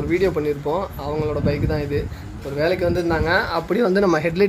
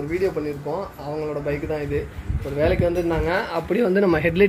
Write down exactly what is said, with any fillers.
Video பண்ணியிருக்கோம். அவங்களோட bike தான் இது. ஒரு வேலைக்கு வந்துருந்தாங்க. அப்படியே வந்து நம்ம ஹெட்லைட்